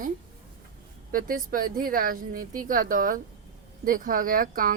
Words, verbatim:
प्रतिस्पर्धी राजनीति का दौर देखा गया।